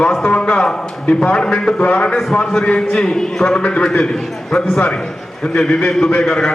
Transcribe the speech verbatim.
వాస్తవంగా డిపార్ట్మెంట్ ద్వారానే స్పాన్సర్ చేయించి టోర్నమెంట్ పెట్టేది ప్రతిసారి. వివేక్ దుబే గారు